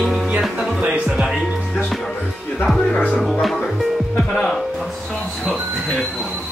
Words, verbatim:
やったことない人が演劇出しに当たる。いや、ダブルからしたら他になったけどさ。だからファッションショーって